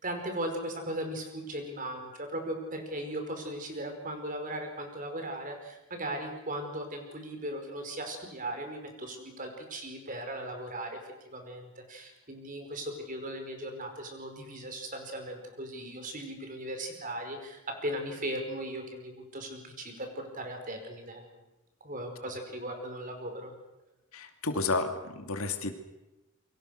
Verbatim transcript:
Tante volte questa cosa mi sfugge di mano, cioè proprio perché io posso decidere quando lavorare e quanto lavorare, magari quando ho tempo libero che non sia studiare, mi metto subito al P C per lavorare effettivamente. Quindi in questo periodo le mie giornate sono divise sostanzialmente così. Io sui libri universitari, appena mi fermo, io che mi butto sul P C per portare a termine co cose che riguardano il lavoro. Tu cosa vorresti